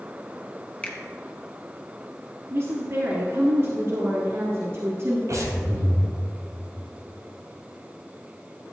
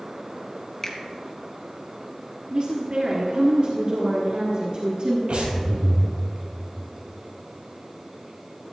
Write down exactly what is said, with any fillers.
Missus Barry, coming to the door in answer to a timid